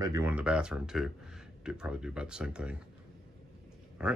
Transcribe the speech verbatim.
maybe one in the bathroom too. You'd probably do about the same thing.